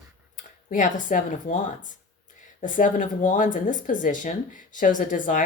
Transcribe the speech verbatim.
We have the Seven of Wands. The Seven of Wands in this position shows a desire